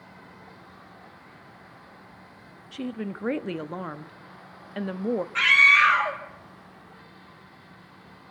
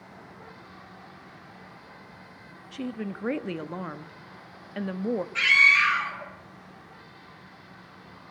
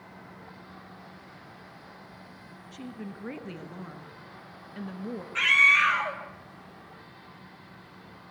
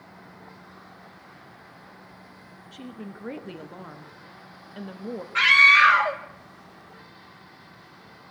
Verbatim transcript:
She had been greatly alarmed, and the more